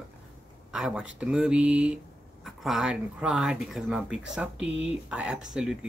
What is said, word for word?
I watched the movie, I cried and cried because I'm a big softie. I absolutely